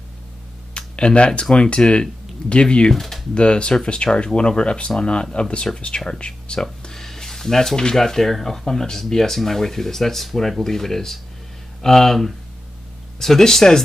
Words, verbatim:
and that's going to give you the surface charge, one over epsilon naught of the surface charge. So, and that's what we got there. I hope I'm not just BSing my way through this. That's what I believe it is. Um, so this says